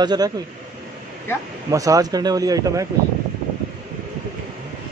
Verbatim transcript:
Massage है कोई? क्या मसाज करने वाली आइटम है कोई?